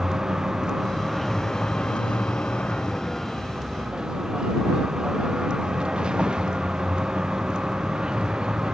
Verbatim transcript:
(no speech)